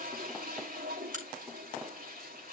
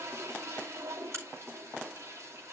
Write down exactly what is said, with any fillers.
(no speech)